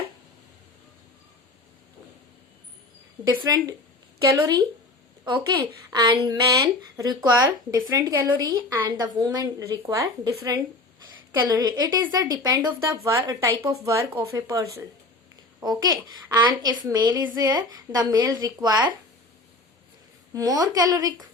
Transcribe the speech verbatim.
different calorie, okay, and men require different calorie and the woman require different calorie. It is the depend of the work, type of work of a person, okay. And if male is there, the male require more caloric